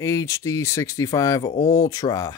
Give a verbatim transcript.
H D sixty-five Ultra.